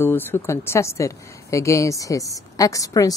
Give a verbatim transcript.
those who contested against his ex-prince